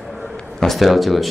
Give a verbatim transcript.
Острел тело.